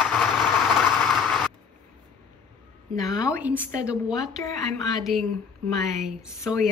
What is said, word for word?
Now, instead of water, I'm adding my soya